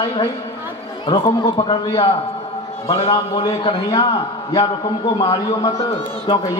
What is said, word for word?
भाई रुकम को पकड़ लिया, बलराम बोले कन्हैया या रुकम को मारियो मत, क्योंकि